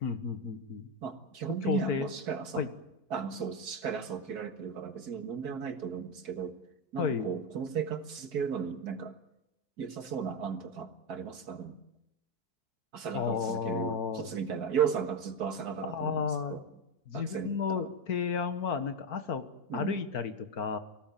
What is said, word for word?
うん、うん、うん、うん。まあ、基本的には、まあ、強制。しっかり朝、はい。あの、そう、しっかり朝起きられてるから別に問題はないと思うんですけど、なんはい。かこう、この生活続けるのになんか良さそうな案とかありますかね。朝あ方を続けるコツみたいな。ようさん多分ずっと朝方あ、だと思うんですけああ、ど、自学生の分の頃から。提案は、なんか朝うん。歩いたりとか、